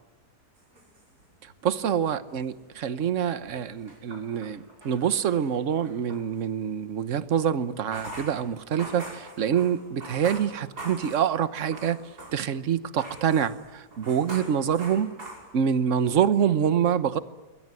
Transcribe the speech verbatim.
بُص، هو يعني خلّينا آآ ن نبُص للموضوع من من وجهات نظر متعددة أو مختلفة، لإن بيتهيأ لي هتكون دي أقرب حاجة تخلّيك تقتنع بوجهة نظرهم من منظورهم هم بغض